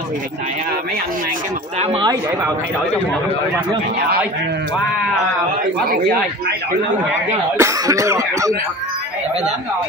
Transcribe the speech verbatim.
Thì hiện tại mấy anh mang cái mộc đá mới để vào thay đổi trong bộ cả nhà ơi. Wow, quá tuyệt vời. Cái dám rồi.